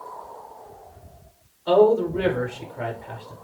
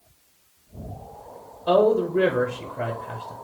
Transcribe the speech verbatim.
"Oh, the river!" she cried passionately.